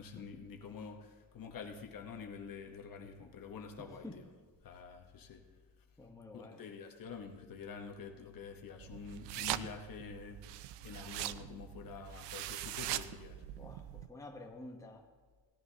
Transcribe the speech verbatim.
No sé ni, ni cómo, cómo califica, ¿no? A nivel de, de organismo, pero bueno, está guay, tío. O sea, sí, sí. Pues muy guay. Te dirías, tío, ahora mismo, si te dieran lo que, lo que decías, un, un viaje en avión o como fuera a cualquier sitio, ¿qué dirías? Wow, pues buena pregunta.